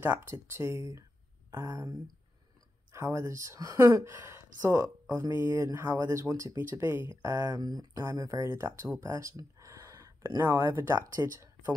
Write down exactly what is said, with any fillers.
adapted to um, how others thought of me and how others wanted me to be. Um, I'm a very adaptable person, but now I've adapted